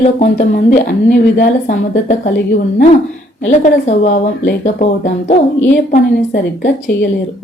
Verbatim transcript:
లో కొంతమంది అన్ని విధాల సమర్థత కలిగి ఉన్న నిలకడ స్వభావం లేకపోవడంతో ఏ పనిని సరిగ్గా చేయలేరు.